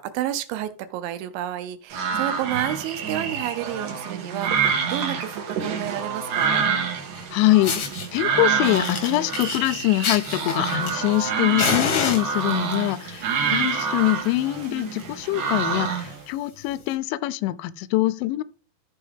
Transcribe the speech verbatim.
新しく入った子がいる場合、その子も安心して輪に入れるようにするには、どんな工夫が考えられますか？はい。転校生や新しくクラスに入った子が安心して馴染めるようにするには、最初に全員で自己紹介や共通点探しの活動をするの